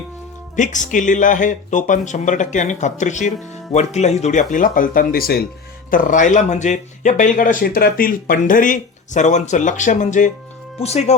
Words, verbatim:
Fix केलेला आहे तो पण शंभर टक्के आणि खात्रीशीर वळतीला ही जोडी आपल्याला पळताना दिसेल. तर राहिला म्हणजे या बैलगाडा क्षेत्रातील पंढरी, सर्वांचं लक्ष म्हणजे पुसेगाव